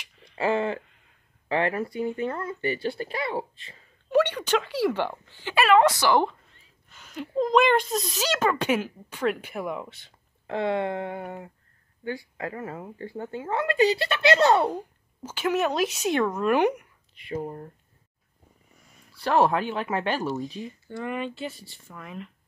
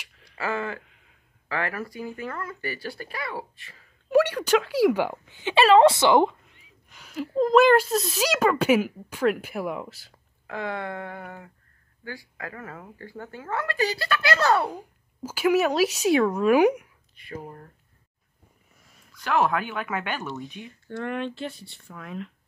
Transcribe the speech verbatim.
Uh, I don't see anything wrong with it. Just a couch. What are you talking about? And also, where's the zebra pin print pillows? Uh, there's, I don't know. There's nothing wrong with it. It's just a pillow. Well, can we at least see your room? Sure. So, how do you like my bed, Luigi? Uh, I guess it's fine.